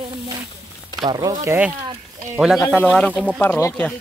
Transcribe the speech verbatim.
Parroquia, eh. Hoy la catalogaron como parroquia.